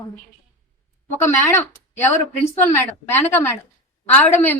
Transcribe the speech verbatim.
ఒక మేడం ఎవరు principal madam Maneka madam ఆవిడ మేము